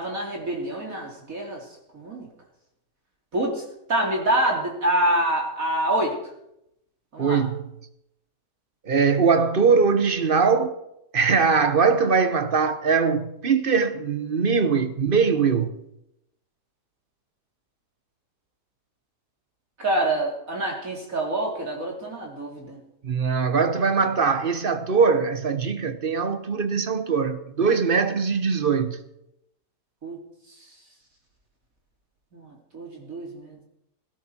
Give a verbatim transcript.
na rebelião e nas guerras púnicas. Putz, tá, me dá a, a oito. Oito. É, o ator original, agora tu vai matar, é o Peter Mayhew. Cara, Anakin Skywalker, agora eu tô na dúvida. Não, agora tu vai matar. Esse ator, essa dica, tem a altura desse autor. dois metros e dezoito. Putz. Um ator de dois metros.